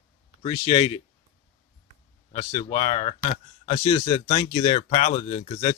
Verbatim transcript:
Appreciate it. I said, wire. I should have said thank you there, Paladin, because that's